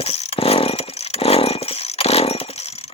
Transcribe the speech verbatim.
(no speech)